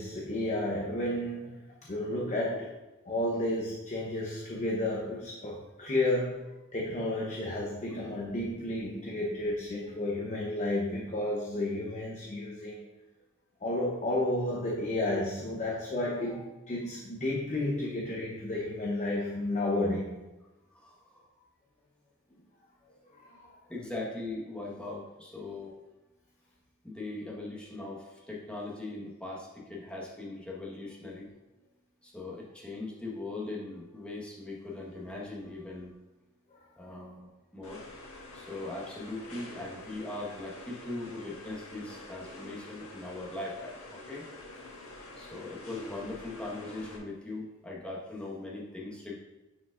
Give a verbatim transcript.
A I. When you look at all these changes together, it's a clear technology has become a deeply integrated into a human life because the humans using all, o- all over the A I. So that's why it, it's deeply integrated into the human life nowadays. Exactly, Vaibhav. So the evolution of technology in the past decade has been revolutionary. So it changed the world in ways we couldn't imagine even uh, more. So absolutely, and we are lucky to witness this transformation in our lifetime. Okay. So it was a wonderful conversation with you. I got to know many things